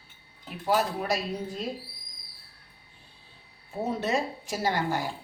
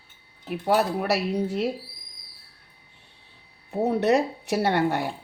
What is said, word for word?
இப்போ அது கூட இஞ்சி பூண்டு சின்ன வெங்காயம்